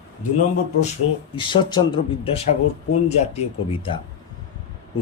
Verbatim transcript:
দু নম্বর প্রশ্ন, ঈশ্বরচন্দ্র বিদ্যাসাগর কোন জাতীয় কবিতা?